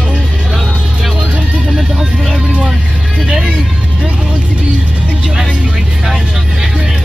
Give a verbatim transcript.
Welcome to the mental hospital, everyone. Today, we're going to be enjoying